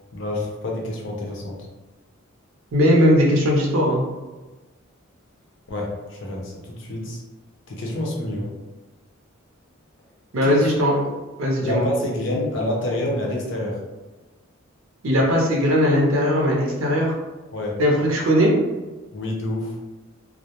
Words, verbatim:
Là, je trouve pas des questions intéressantes. Mais même des questions d'histoire, hein. Ouais, je regarde ça tout de suite. Tes questions elles sont mieux. Ben vas-y, je t'en... Vas-y, Il a pas dis-moi. ses graines à l'intérieur mais à l'extérieur. Il a pas ses graines à l'intérieur, mais à l'extérieur. Ouais. C'est un truc que je connais. Oui, de ouf.